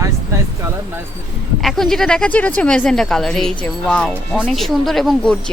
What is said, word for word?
এখন যেটা দেখাচ্ছি এটা হচ্ছে ম্যাজেন্টা কালার। এই যে ওয়াও, অনেক সুন্দর এবং গর্জিয়াস।